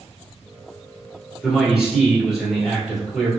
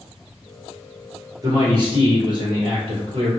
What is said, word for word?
The mighty steed was in the act of clear